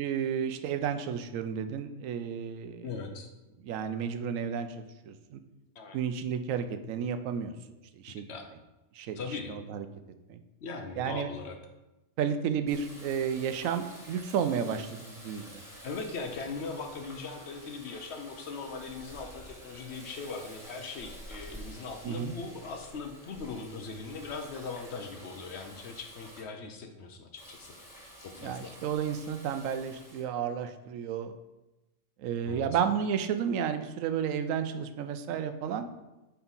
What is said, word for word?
Eee, işte, evden çalışıyorum dedin. Eee, Evet. yani, mecburen evden çalışıyorsun. Gün Aynen. içindeki hareketlerini yapamıyorsun. İşte, işe Ya, gitmek, işe işte, tabii. orada hareket etmek. Yani, doğal Yani, olarak. kaliteli bir, eee, yaşam lüks olmaya başladı günümüzde. Evet, yani, kendine bakabileceğin kaliteli bir yaşam yoksa normal elimizin altında teknoloji diye bir şey var. Hani, her şey, eee, elimizin Hı altında. hı. Bu aslında bu durumun özelinde biraz dezavantaj gibi oluyor. Yani, dışarı çıkma ihtiyacı hissetmiyorsun açıkçası çok Ya, fazla. işte, o da insanı tembelleştiriyor, ağırlaştırıyor. Eee, ya, Evet. ben bunu yaşadım, yani, bir süre böyle evden çalışma vs. falan.